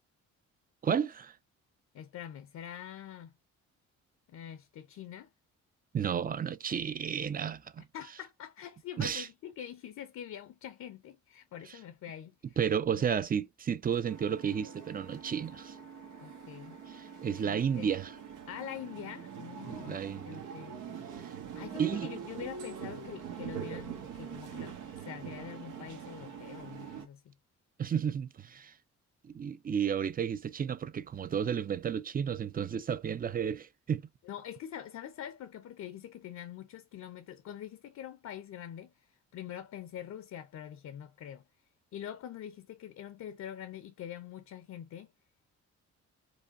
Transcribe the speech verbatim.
¿Cuál? Espérame, ¿será este, China? No, no, China. Es que porque viste que dijiste es que había mucha gente, por eso me fui ahí. Pero, o sea, sí, sí tuvo sentido lo que dijiste, pero no China. Ok. Es la Este, India. ah, la India. Es la India. Ok. Ay, fíjate que yo, Y yo hubiera pensado que, que lo hubieras dicho que no, no. O sea, que era de algún país europeo, una cosa así. Y, y ahorita dijiste China porque como todo se lo inventan los chinos, entonces también la gente... No, es que, sab- ¿sabes, sabes por qué? Porque dijiste que tenían muchos kilómetros. Cuando dijiste que era un país grande, primero pensé Rusia, pero dije, no creo. Y luego cuando dijiste que era un territorio grande y que había mucha gente,